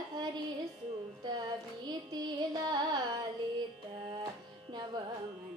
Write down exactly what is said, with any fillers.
हरि सुत बीती लालित नवमन